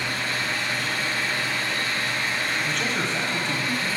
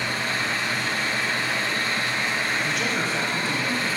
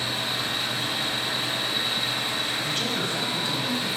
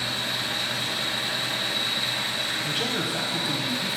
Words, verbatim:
Whichever faculty